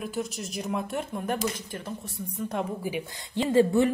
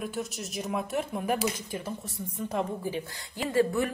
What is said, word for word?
төрт жүз жиырма төрт мында бөлшектердің қосындысын табу керек. Енді бөлім